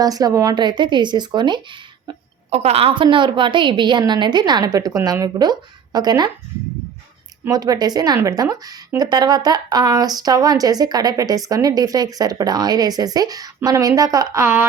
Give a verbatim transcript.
గ్లాసుల వాటర్ అయితే తీసేసుకొని ఒక హాఫ్ అన్ అవర్ పాటు ఈ బియ్యాన్ని అనేది నానబెట్టుకుందాము ఇప్పుడు. ఓకేనా, మూత పెట్టేసి నానబెడతాము. ఇంకా తర్వాత స్టవ్ ఆన్ చేసి కడాయి పెట్టేసుకొని డీప్ ఫ్రైకి సరిపడా ఆయిల్ వేసేసి మనం ఇందాక